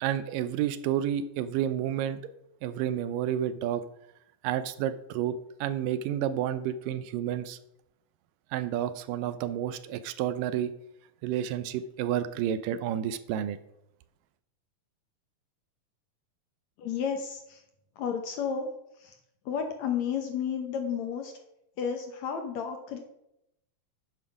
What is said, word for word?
And every story, every moment, every memory we talk adds the truth and making the bond between humans and dogs one of the most extraordinary relationship ever created on this planet. Yes, also, what amazed me the most is how dog